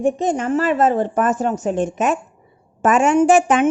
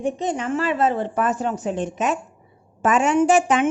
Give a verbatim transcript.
இதுக்கு நம்மாழ்வார் ஒரு பாசுரம் சொல்லியிருக்கார். பரந்த தன்